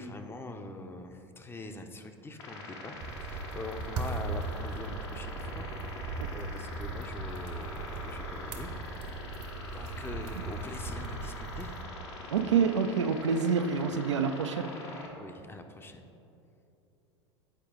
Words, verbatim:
Vraiment euh, très instructif comme débat. Euh, on pourra l'approfondir une prochaine fois, euh, parce que moi je je peux plus. Donc euh, au plaisir de discuter. Ok, ok, au plaisir et on se dit à la prochaine.